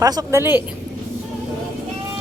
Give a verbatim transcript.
Pasok dali.